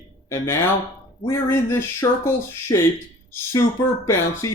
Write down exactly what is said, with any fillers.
And now we're in this circle-shaped, super bouncy